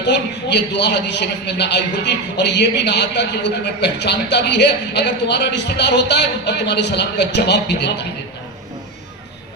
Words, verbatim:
कौन, ये दुआ हदीस शरीफ में ना आई होती और ये भी ना आता कि वो तुम्हें पहचानता भी है अगर तुम्हारा रिश्तेदार होता है और तुम्हारे सलाम का जवाब भी देता है।